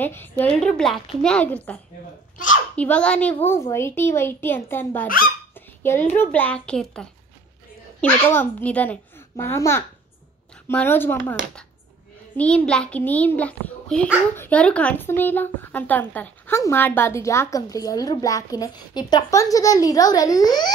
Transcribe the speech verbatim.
ಎಲ್ಲರೂ ಬ್ಲ್ಯಾಕಿನೇ ಆಗಿರ್ತಾರೆ. ಇವಾಗ ನೀವು ವೈಟಿ ವೈಟಿ ಅಂತ ಅನ್ಬಾರ್ದು, ಎಲ್ಲರೂ ಬ್ಲ್ಯಾಕ್ ಇರ್ತಾರೆ. ಇವಾಗ ಒಬ್ಬನಿದ್ದಾನೆ ಮಾಮ, ಮನೋಜ್ ಮಾಮ ಅಂತ, ನೀನು ಬ್ಲ್ಯಾಕಿ ನೀನು ಬ್ಲ್ಯಾಕ್, ಅಯ್ಯೋ ಯಾರು ಕಾಣಿಸ್ತಾನೆ ಇಲ್ಲ ಅಂತ ಅಂತಾರೆ. ಹಂಗೆ ಮಾಡಬಾರ್ದು. ಯಾಕಂದರೆ ಎಲ್ಲರೂ ಬ್ಲ್ಯಾಕಿನೇ. ಈ ಪ್ರಪಂಚದಲ್ಲಿರೋರೆಲ್ಲ